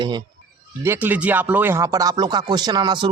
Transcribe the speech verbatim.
हैं। देख लीजिए आप लोग, यहाँ पर आप लोग का क्वेश्चन आना शुरू